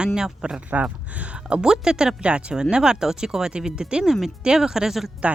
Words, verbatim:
вправ. Будьте терплячими, не варто очікувати від дитини миттєвих результатів.